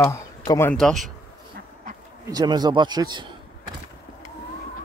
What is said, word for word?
Komentarz. Idziemy zobaczyć.